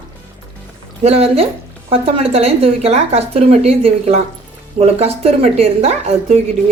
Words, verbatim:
இதில் வந்து கொத்தமல்லி தலையும் தூவிக்கலாம், கஸ்தூரி மெட்டியும் தூவிக்கலாம். உங்களுக்கு கஸ்தூரி மெட்டி இருந்தால் அதை தூக்கிடுங்க.